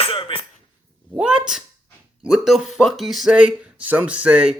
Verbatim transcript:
What? What the fuck you say? Some say